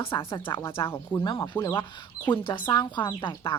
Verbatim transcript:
รักษาสัจจะวาจาของคุณแม่หมอพูดเลยว่าคุณจะสร้างความแตกต่าง